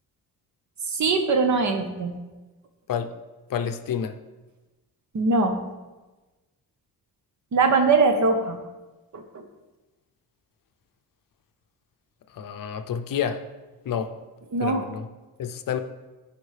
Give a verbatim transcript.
Sí, pero no este. Pal- Palestina. No. La bandera es roja. Ah, Turquía. No, espérame, no. No. Eso está en